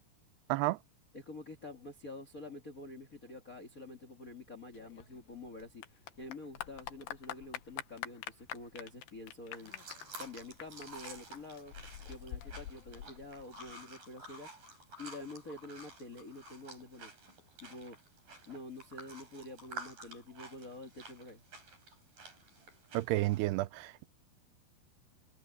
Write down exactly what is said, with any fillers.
Ajá. Es como que está demasiado, solamente puedo poner mi escritorio acá y solamente puedo poner mi cama allá, máximo puedo mover así. Y a mí me gusta, soy una persona que le gustan los cambios, entonces como que a veces pienso en cambiar mi cama, mover al otro lado, quiero poner así acá, quiero poner así allá, o poner mi ropero hacia allá. Y también me gustaría tener una tele y no tengo dónde poner. Tipo, no, no sé dónde podría poner una tele, tipo colgado del techo por ahí. Ok, entiendo.